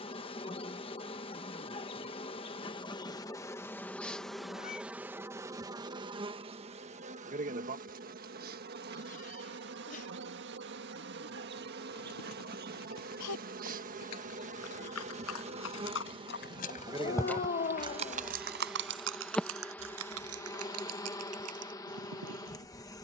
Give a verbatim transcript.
Gotta get in the box. Gotta get in the box.